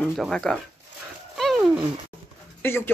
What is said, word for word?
Cho hai con. Đi vô